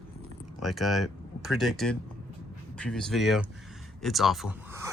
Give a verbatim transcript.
Like I predicted, previous video, it's awful.